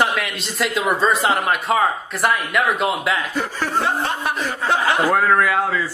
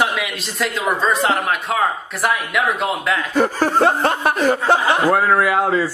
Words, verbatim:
Man, you should take the reverse out of my car, because I ain't never going back. When in reality, it's